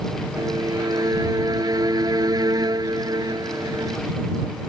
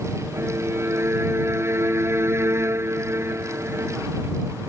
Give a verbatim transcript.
(no speech)